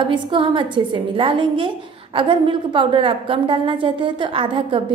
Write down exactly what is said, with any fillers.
अब इसको हम अच्छे से मिला लेंगे। अगर मिल्क पाउडर आप कम डालना चाहते हैं तो आधा कप भी